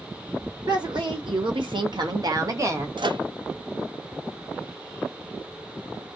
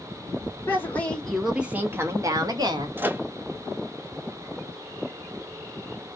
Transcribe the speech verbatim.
Presently, you will be seen coming down again.